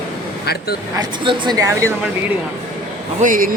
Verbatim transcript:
അടുത്ത അടുത്ത ദിവസം രാവിലെ നമ്മൾ വീട് കാണും. അപ്പോൾ